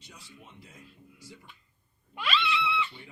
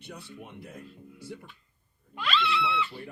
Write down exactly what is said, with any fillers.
Just one day. Zipper. The smartest way to